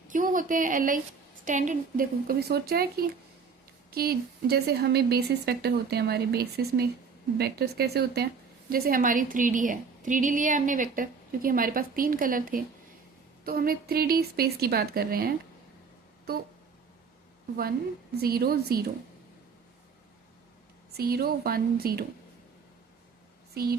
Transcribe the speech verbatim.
क्यों होते हैं एल आई स्टैंडर्ड? देखो कभी सोचा है कि कि जैसे हमें बेसिस वेक्टर होते हैं, हमारे बेसिस में वेक्टर्स कैसे होते हैं, जैसे हमारी थ्री डी है, थ्री डी लिया हमने वेक्टर क्योंकि हमारे पास तीन कलर थे, तो हमने थ्री डी स्पेस की बात कर रहे हैं। तो one zero zero zero one zero zero